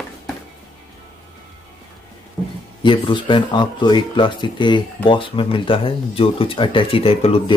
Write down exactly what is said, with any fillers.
ये brush pen आपको एक प्लास्टिक के बॉक्स में मिलता है जो कुछ अटैची टाइप का लुक दे